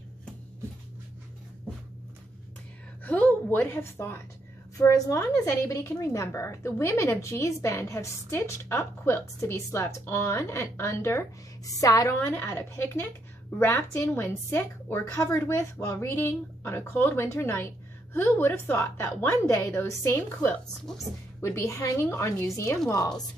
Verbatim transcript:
Who would have thought? For as long as anybody can remember, the women of Gee's Bend have stitched up quilts to be slept on and under, sat on at a picnic, wrapped in when sick, or covered with while reading on a cold winter night. Who would have thought that one day those same quilts whoops, would be hanging on museum walls